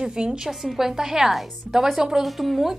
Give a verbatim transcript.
de vinte a cinquenta reais. Então vai ser um produto muito